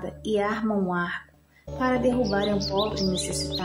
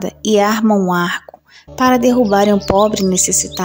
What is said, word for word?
e armam um arco para derrubarem o pobre necessitado.